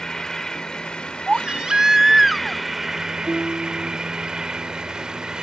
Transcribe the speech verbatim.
(no speech)